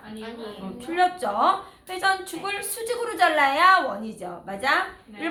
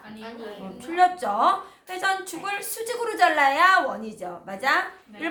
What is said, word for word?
아니에요. 어, 틀렸죠? 회전축을 수직으로 잘라야 원이죠. 맞아? 네.